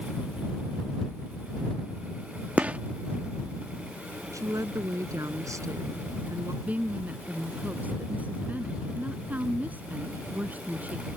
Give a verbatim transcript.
She led the way down the stool, and what Bingley met from the coach that Missus Bennet had not found Miss Bennet worse than she had